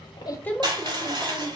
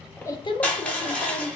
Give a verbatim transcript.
Estamos presentando